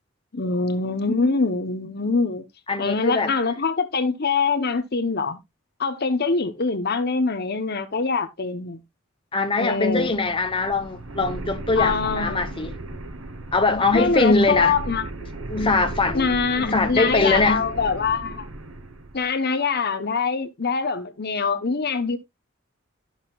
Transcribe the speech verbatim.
อืมอันอ่านี้คือแบบแล้วอ้าวแล้วถ้าจะเป็นแค่นางซินเหรอเอาเป็นเจ้าหญิงอื่นบ้างได้ไหมนะก็อยากเป็นอานะเอยากเป็นเจ้าหญิงไหนอออานะลองลองยกตัวออ่ย่างของน้ามาาสิเอาแบบเอาให้ฟิถ้านะชอนเลยนะบนะอุตส่าห์ฝันนะอุตส่าห์ได้นะเป็นแล้วเนี่ยอยากเอาแบบว่านะนะอยากได้ได้แบบแนวนี่ไง